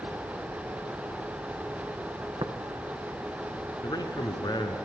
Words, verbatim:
Where did it come as well?